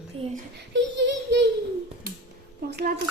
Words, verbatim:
ঠিক আছে মশলা তো